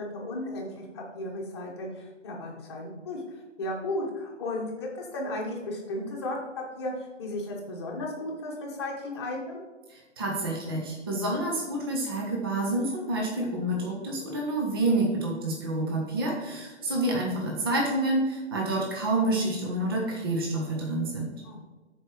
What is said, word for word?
könnte unendlich Papier recyceln. Ja, aber anscheinend nicht. Ja gut. Und gibt es denn eigentlich bestimmte Sorten Papier, die sich jetzt besonders gut fürs Recycling eignen? Tatsächlich. Besonders gut recycelbar sind zum Beispiel unbedrucktes oder nur wenig bedrucktes Büropapier sowie einfache Zeitungen, weil dort kaum Beschichtungen oder Klebstoffe drin sind.